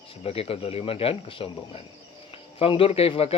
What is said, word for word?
sebagai kezaliman dan kesombongan. Fangdur kaifa